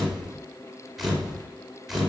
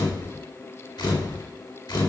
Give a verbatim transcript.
(no speech)